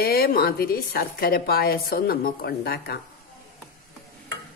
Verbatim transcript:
അതേമാതിരി ശർക്കര പായസം നമുക്ക് ഉണ്ടാക്കാം.